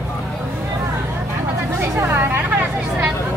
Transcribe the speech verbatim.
等一下来，来，他来这里吃。